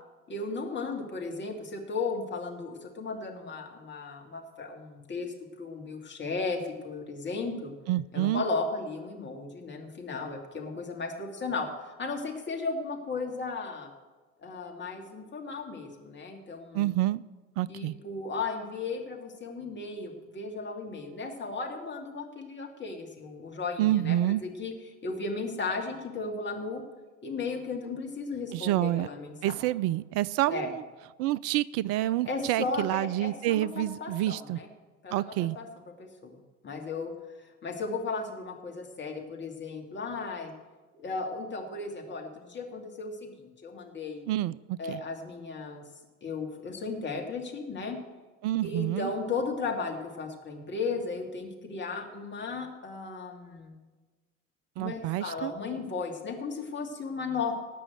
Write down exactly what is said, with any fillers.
Eu não mando, por exemplo, se eu estou falando, se eu estou mandando uma, uma, uma fra- um texto para o meu chefe, por exemplo, eu não Uhum. coloco ali um emoji, né, no final, é porque é uma coisa mais profissional. A não ser que seja alguma coisa ah, mais informal mesmo, né? Então, Uhum. Ok. tipo, ah, enviei para você um e-mail, veja lá o e-mail. Nessa hora eu mando aquele ok, assim, o o joinha, né, para Uhum. dizer que eu vi a mensagem, que então eu vou lá no e-mail, que eu não preciso responder Joia, aquela mensagem. percebi. É só um É, um tique, né, um é check só lá é, é de só ter uma vis satisfação, visto. né? Para dar uma Ok. satisfação para a pessoa. Mas eu, mas se eu vou falar sobre uma coisa séria, por exemplo, ai, ah, então, por exemplo, olha, outro dia aconteceu o seguinte, eu mandei Hum, ok. eh, as minhas, eu, eu sou intérprete, né? Uhum. Então, todo o trabalho que eu faço para a empresa, eu tenho que criar uma, ah, como Uma é que fala? pasta? Uma invoice, né? Como se fosse uma nota.